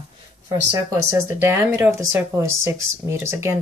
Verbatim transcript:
For a circle, it says the diameter of the circle is six meters. Again,